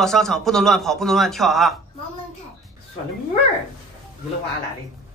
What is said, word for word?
到商场不能乱跑，不能乱跳哈。毛毛太，说的味儿，有的话俺来的。